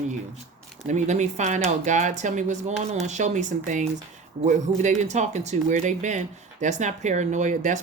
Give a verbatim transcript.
you. Let me let me find out. God, tell me what's going on. Show me some things. Where, who they've been talking to, where they've been. That's not paranoia. That's